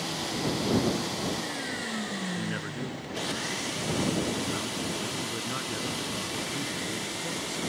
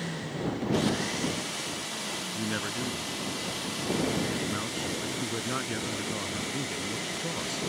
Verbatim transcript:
You never do. You did not get what you wanted, even with Chris.